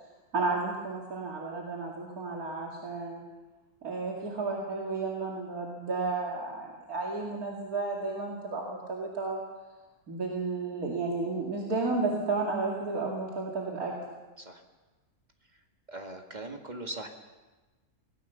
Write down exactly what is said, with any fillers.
انا عازمكم مثلا على غدا، انا عازمكم على عشاء، آه، في خبر حلو يلا نتغدى. اي مناسبة دايما بتبقى مرتبطة بال يعني مش دايما، بس طبعا اغلبها بتبقى مرتبطة بالاكل. صح. آه كلامك كله صح.